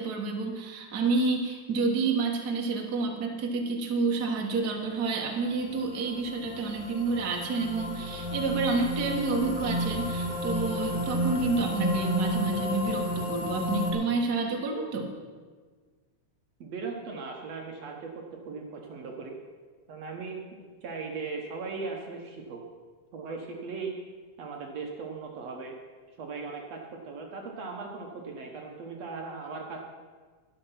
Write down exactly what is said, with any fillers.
পারবো। এবং আমি যদি মাঝখানে সেরকম আপনার থেকে কিছু সাহায্য দরকার হয়, আপনি যেহেতু এই বিষয়টাতে অনেক দিন ধরে আছেন এবং এই ব্যাপারে অনেকটাই আপনি অভিজ্ঞ আছেন, তো তখন কিন্তু আপনাকে মাঝে মাঝে আমি বিরক্ত করবো। আপনি একটু আমায় সাহায্য করবেন তো? বিরক্ত না, আসলে আমি সাহায্য করতে খুবই পছন্দ করি। কারণ আমি চাই যে সবাই আসলে শিখুক, সবাই শিখলেই আমাদের দেশটা উন্নত হবে, সবাই অনেক কাজ করতে পারে, তাতে তো আমার কোনো ক্ষতি নাই। কারণ তুমি তো আর আমার কাজ